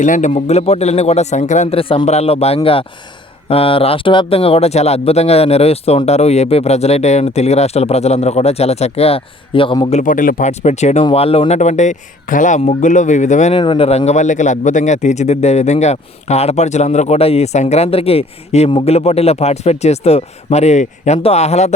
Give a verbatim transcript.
ఇలాంటి ముగ్గుల పోటీలన్నీ కూడా సంక్రాంతి సంబరాల్లో భాగంగా రాష్ట్ర వ్యాప్తంగా కూడా చాలా అద్భుతంగా నిర్వహిస్తూ ఉంటారు. ఏపీ ప్రజలైతే తెలుగు రాష్ట్రాల ప్రజలందరూ కూడా చాలా చక్కగా ఈ యొక్క ముగ్గుల పోటీల్లో పార్టిసిపేట్ చేయడం, వాళ్ళు ఉన్నటువంటి కళ ముగ్గుల్లో వివిధమైనటువంటి రంగవల్లికలు అద్భుతంగా తీర్చిదిద్దే విధంగా ఆడపడుచులందరూ కూడా ఈ సంక్రాంతికి ఈ ముగ్గుల పోటీల్లో పార్టిసిపేట్ చేస్తూ మరి ఎంతో ఆహ్లాద